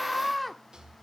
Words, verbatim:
(no speech)